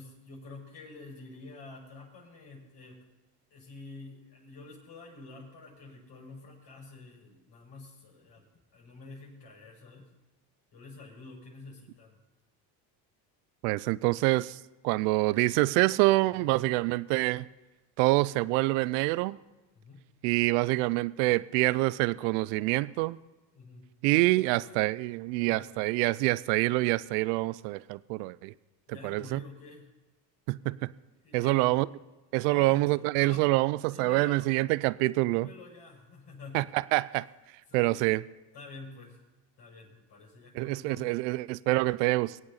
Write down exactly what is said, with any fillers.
Yo creo que les diría, atrápame, eh, si yo les puedo ayudar para que el ritual no fracase, nada más eh, a- no me dejen caer, ¿sabes? Yo les ayudo, ¿qué necesitan? Pues entonces, cuando dices eso, básicamente todo se vuelve negro Ujú, y básicamente pierdes el conocimiento ujú. y hasta y, y hasta y así hasta ahí lo y hasta ahí lo vamos a dejar por hoy. ¿Te ¿Ya de por parece? qué? Eso lo vamos, eso lo vamos a, eso lo vamos a saber en el Dímelo, siguiente capítulo. dímelo ya. Pero sí, Está bien, pues, está bien, me parece ya quedó. es- es- es- es- espero que te haya gustado.